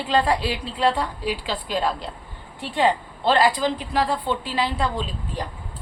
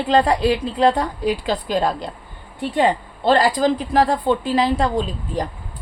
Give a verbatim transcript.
निकला था, एट निकला था, एट का स्क्वायर आ गया, ठीक है। और एच वन कितना था, फोर्टी नाइन था, वो लिख दिया।